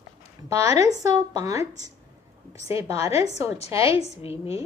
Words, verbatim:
बारह सौ पाँच से बारह सौ छह ईस्वी में